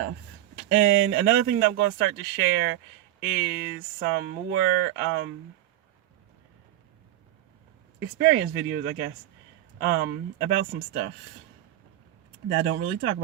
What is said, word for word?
And another thing that I'm going to start to share is some more um, experience videos, I guess, um, about some stuff that I don't really talk about.